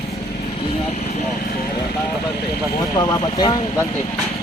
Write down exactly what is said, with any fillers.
Ingat. Oh, bante. Bante. Bante.